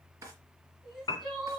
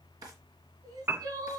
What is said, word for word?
(no speech)